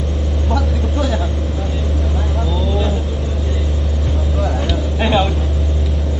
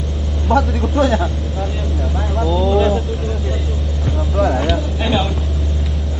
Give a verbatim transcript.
Mas tadi kutunya. Oh. Ngobrol aja.